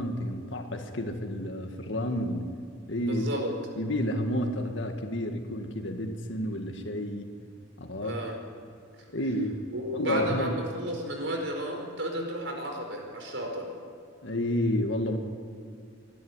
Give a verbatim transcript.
ينطعبس كذا في في الرمل بالضبط، يبي لها موتر ذا كبير يكون كذا ديدسن ولا شيء عرفت؟ آه. اي وبعد ما تخلص من وادي رام تقدر تروح على العقبة على الشاطئ. اي والله